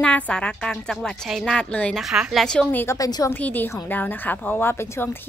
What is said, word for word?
หน้าสารกลางจังหวัดชัยนาทเลยนะคะและช่วงนี้ก็เป็นช่วงที่ดีของดาวนะคะเพราะว่าเป็นช่วงที่